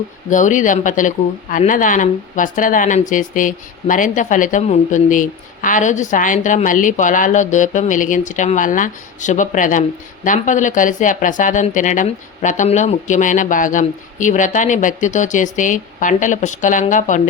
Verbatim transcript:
గౌరీ దంపతులకు అన్నదానం వస్త్రదానం చేస్తే మరింత ఫలితం ఉంటుంది. ఆ రోజు సాయంత్రం మళ్ళీ పొలాల్లో దీపం వెలిగించటం వలన శుభప్రదం. దంపతులు కలిసి ఆ ప్రసాదం తినడం వ్రతంలో ముఖ్యమైన భాగం. ఈ వ్రతాన్ని భక్తితో చేస్తే పంటలు పుష్కలంగా పండు